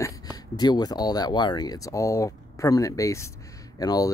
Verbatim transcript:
deal with all that wiring. It's all permanent based and all